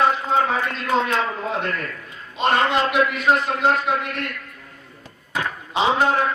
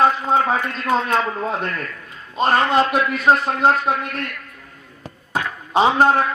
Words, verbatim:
राजकुमार भाटी जी को हम यहाँ बुलवा देंगे और हम आपके बीच में संघर्ष करने की आमना रख